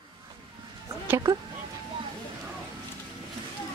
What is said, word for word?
逆？